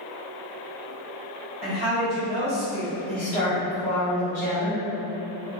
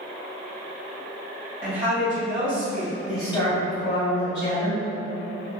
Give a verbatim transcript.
And how did you know, sweetie? They start calling the gem.